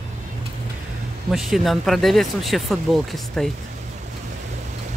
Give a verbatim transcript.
Мужчина, он продавец вообще в футболке стоит.